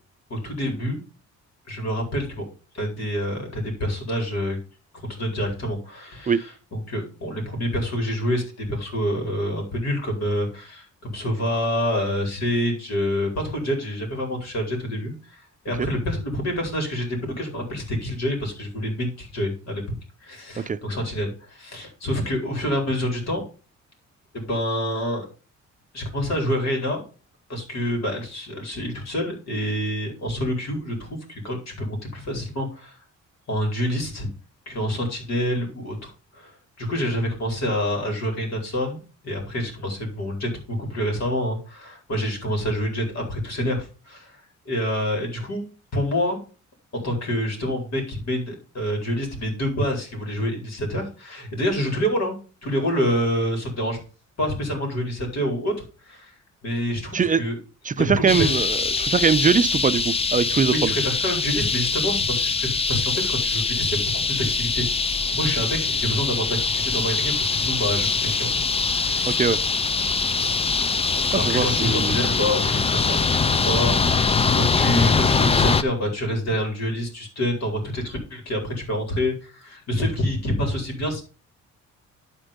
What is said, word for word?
Au tout début, je me rappelle que bon, t'as des, euh, t'as des personnages euh, qu'on te donne directement. Oui, Donc, euh, bon, les premiers persos que j'ai joués, c'était des persos euh, un peu nuls comme, euh, comme Sova, euh, Sage, euh, pas trop Jet, j'ai jamais vraiment touché à Jet au début. Et ok, après, le, pers- le premier personnage que j'ai débloqué, je me rappelle, c'était Killjoy parce que je voulais main Killjoy à l'époque, ok. donc Sentinelle. Sauf que au fur et à mesure du temps, eh ben, j'ai commencé à jouer Reyna parce que bah, elle, se elle se heal toute seule et en solo queue, je trouve que quand tu peux monter plus facilement en dueliste qu'en sentinelle ou autre. Du coup, j'ai jamais commencé à, à jouer Reyna de ça et après j'ai commencé bon Jet beaucoup plus récemment, hein. Moi j'ai juste commencé à jouer Jet après tous ces nerfs. Et, euh, et du coup, pour moi, en tant que justement mec main euh, dueliste, mais de base qui voulait jouer initiateur, et d'ailleurs je joue tous les rôles, hein. Tous les rôles, euh, ça me dérange pas spécialement de jouer initiateur ou autre, mais je Tu, trouve eh, que tu il y a préfères quand beaucoup de même, mecs. euh, tu préfères quand même dueliste ou pas du coup, avec tous les autres Oui, je rôles? préfère quand même dueliste, mais justement, c'est parce que je préfère- parce qu'en fait, quand tu joues dueliste, il y a beaucoup plus d'activité. Moi, je suis un mec, j'ai besoin d'avoir de l'activité dans ma game parce que sinon, bah, je suis chiant. Ok, ouais. Ah, je Alors que vois, quand tu joues en c'est... duel, bah, c'est très simple. Voilà. Quand tu, quand tu joues initiateur, bah, tu restes derrière le dueliste, tu stun, t'envoies tous tes trucs et après tu peux rentrer. Le seul qui, qui passe aussi bien,